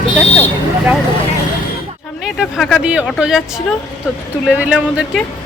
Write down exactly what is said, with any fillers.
সামনে একটা ফাঁকা দিয়ে অটো যাচ্ছিল, তো তুলে দিলাম ওদেরকে।